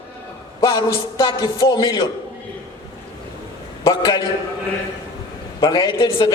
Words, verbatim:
barustaki four million bakali bagayetelisa